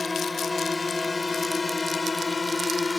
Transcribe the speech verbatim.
(no speech)